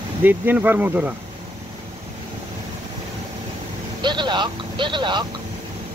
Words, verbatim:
ديدين فرموتورا. اغلاق اغلاق